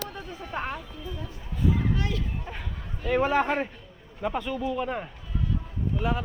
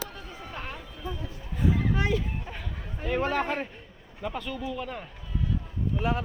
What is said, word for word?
Sa taas. Ay. Eh, wala ka rin. Napasubo ka na. Wala ka